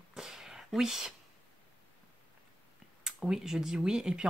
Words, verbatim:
Oui. Oui, je dis oui. Et puis